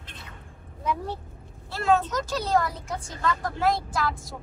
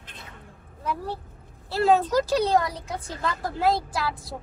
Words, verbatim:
Let me in my good chili only because we got the make charge.